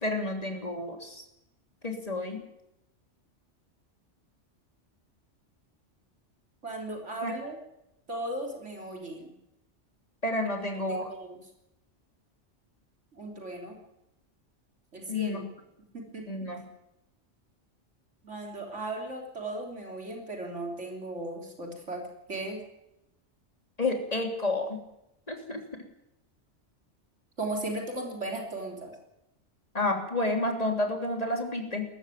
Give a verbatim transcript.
pero no tengo voz. ¿Qué soy? Cuando hablo, todos me oyen. Pero no tengo voz. Tengo voz. Un trueno. El cielo. No. No. Cuando hablo, todos me oyen, pero no tengo voz. What the fuck? ¿Qué? El eco. Como siempre tú con tus vainas tontas. Ah, pues más tonta tú que no te la supiste.